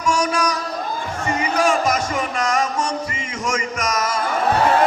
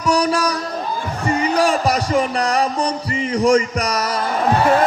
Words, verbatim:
ছিল বাসনা মন্ত্রী হইতাম।